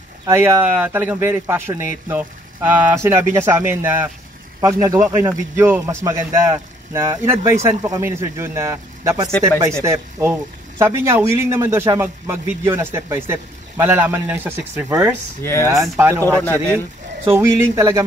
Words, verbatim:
ay uh, talagang very passionate, no. Uh, sinabi niya sa amin na pag nagawa kayo ng video, mas maganda na in-advisean po kami ni Sir Jun na dapat step, step by step. step. Oh, sabi niya, willing naman daw siya mag mag-video na step by step. Malalaman niyo sa six reverse, yes, yan, paano hatchery. So willing talaga